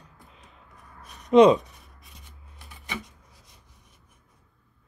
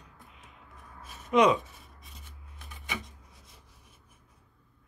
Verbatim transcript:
Look.